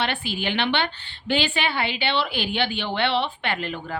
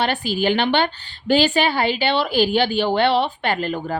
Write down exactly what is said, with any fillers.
हमारा serial number, base है, height है और एरिया दिया हुआ है ऑफ पैरेललोग्राम।